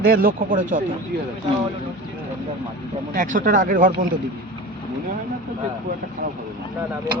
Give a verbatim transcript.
দেড় লক্ষ করে চতা একশোটার আগের ঘর পর্যন্ত দিবি।